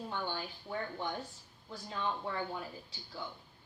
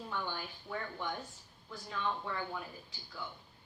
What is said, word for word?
my life where it was was not where I wanted it to go.